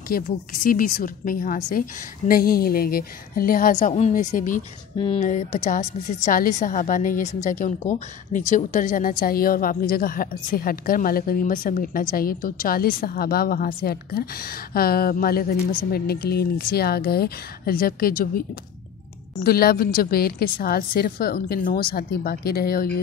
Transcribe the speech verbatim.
कि वो किसी भी सूरत में यहाँ से नहीं हिलेंगे। लिहाजा उनमें से भी पचास में से चालीस सहाबा ने ये समझा कि उनको नीचे उतर जाना चाहिए और अपनी जगह से हटकर माल गनीमत समेटना चाहिए। तो चालीस सहाबा वहाँ से हटकर माल गनीमत समेटने के लिए नीचे आ गए, जबकि जो भी अब्दुल्ला बिन जुबैर के साथ सिर्फ उनके नौ साथी बाकी रहे और ये